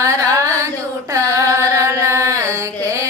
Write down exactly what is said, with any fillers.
राजू ठरल के